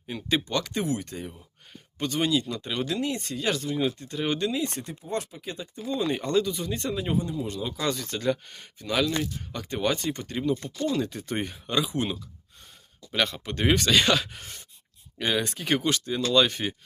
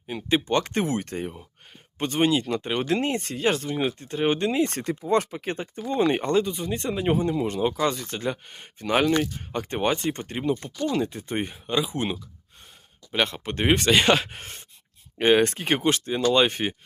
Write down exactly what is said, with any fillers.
Він, типу, активуйте його. Подзвоніть на три одиниці, я ж дзвоню на ті три одиниці, типу, ваш пакет активований, але додзвонитися на нього не можна. Оказується, для фінальної активації потрібно поповнити той рахунок. Бляха, подивився я, скільки коштує на лайфі